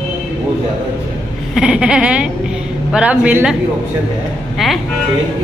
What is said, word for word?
बहुत ज्यादा अच्छा है। पर अब मिलना ऑप्शन है, है?